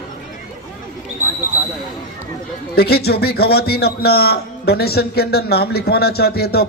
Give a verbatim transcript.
देखिए, जो भी खवातीन अपना डोनेशन के अंदर नाम लिखवाना चाहती है तो